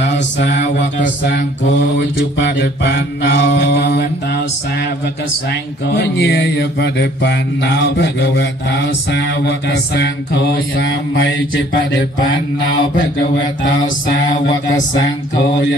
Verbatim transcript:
สาวกสังโฆจุปฏิปันโนภะคะวะโตสาวกสังโฆเยยปฏิปันโนภะคะวะโตสาวกสังโฆสัมมาจิปฏิปันโนภะคะวะโตสาวกสังโฆ